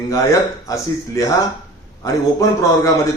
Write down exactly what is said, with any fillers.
लिंगायत अशीच लिहा आणि ओपन प्रवर्गामध्ये